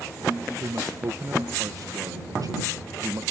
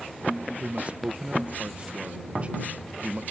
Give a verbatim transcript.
We must open our hearts to our religion. We must